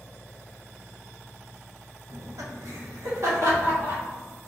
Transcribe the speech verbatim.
(no speech)